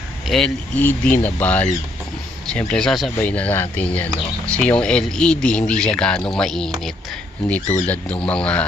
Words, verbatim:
L E D na bulb. Siyempre sasabay na natin yan, no? Kasi yung L E D hindi siya ganong mainit, hindi tulad ng mga